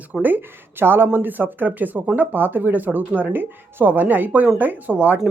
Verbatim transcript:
చేసుకోండి. చాలామంది సబ్స్క్రైబ్ చేసుకోకుండా పాత వీడియోస్ అడుగుతున్నారండి. సో అవన్నీ అయిపోయి ఉంటాయి. సో వాటిని